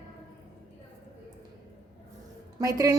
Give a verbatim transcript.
मैत्रिणी